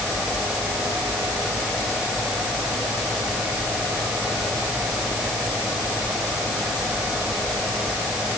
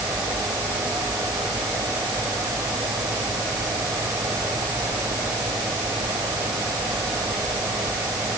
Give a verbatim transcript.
(no speech)